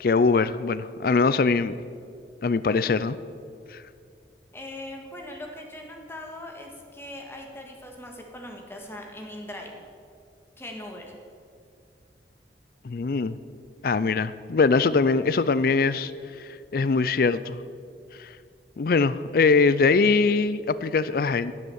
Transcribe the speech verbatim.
que a Uber. Bueno, al menos a mi, a mi parecer, ¿no? Eh, bueno, lo que yo he notado es que hay tarifas más económicas a- en InDrive que en Uber. Mm. Ah, mira. Bueno, eso también, eso también es, es muy cierto. Bueno, eh, de ahí aplicaciones.